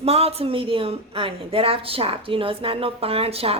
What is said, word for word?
small to medium onion that I've chopped. You know, it's not no fine chop.